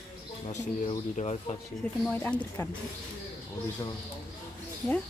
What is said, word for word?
Maar zie je hoe die eruit gaat zien? Zit er nooit aan de kant. Oh, die zo. Ja?